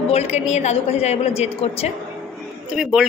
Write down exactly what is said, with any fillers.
বোল্টকে নিয়ে দাদুর কাছে যাবে বলে জেদ করছে। তুমি বোল্ট